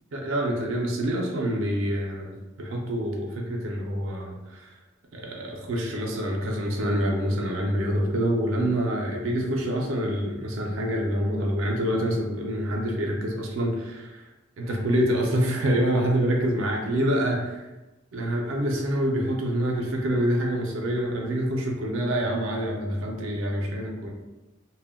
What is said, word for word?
لا يعني تقريبا، بس ليه اصلا بي... بيحطوا فكره ان هو آه، خش مثلا كذا، مثلا علم علوم مثلا أو علم رياضه وكده، ولما بيجي تخش اصلا ال- مثلا حاجه اللي هم طالبها، يعني انت دلوقتي مثلا بتقول إن محدش بيركز اصلا، انت في كليتي اصلا تقريبا ما حد بيركز معاك ليه بقى؟ لأن قبل الثانوي بيحطوا في دماغك الفكرة إن دي حاجة مصيرية، لما تيجي تخش الكلية لا يا عم عادي، أنت دخلت إيه يعني، مش أيام الكلية.